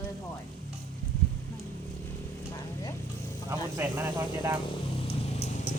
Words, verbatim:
เลยถอยเอาบุญเสร็จมาในท้องเจ๊ดำ